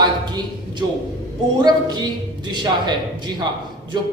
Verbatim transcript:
की जो पूरब की दिशा है, जी हाँ, जो